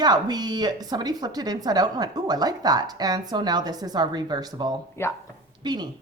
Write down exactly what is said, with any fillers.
Yeah, we somebody flipped it inside out and went, ooh, I like that. And so now this is our reversible yeah. beanie.